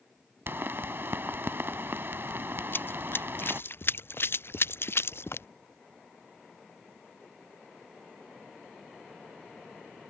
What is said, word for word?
(no speech)